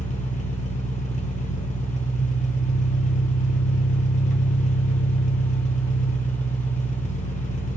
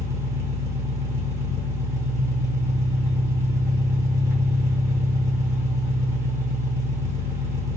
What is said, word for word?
(no speech)